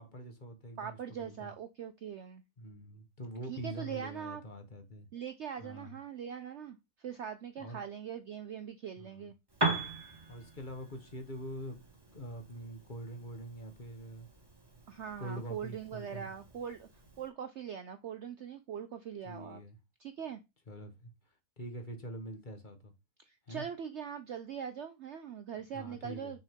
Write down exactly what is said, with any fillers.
पापड़ जैसा होता है एकदम, पापड़ उसको बोलते जैसा, हैं। Okay okay. हम्म, तो वो ठीक है, तो पिज्जा ले आना मिलेगा या आप। तो आते आते। लेके आ जाना, हाँ। हाँ ले आना ना। फिर साथ में क्या खा और लेंगे और गेम वेम भी खेल लेंगे। हाँ, और इसके अलावा कुछ चाहिए तो वो अपनी कोल्ड ड्रिंक वोल्ड ड्रिंक या फिर हाँ हाँ, कोल्ड कोल्ड कॉफ़ी ड्रिंक क्या क्या। वगैरह, कोल्ड कोल्ड कॉफी ले आना, कोल्ड ड्रिंक तो नहीं, कोल्ड कॉफी ले आओ ठीक आप। है। ठीक है। चलो फिर, ठीक है फिर, चलो मिलते हैं ऐसा हो तो, हैं। चलो ठीक है, आप जल्दी आ जाओ है ना, घर से आप हाँ निकल ठीक है। जाओ।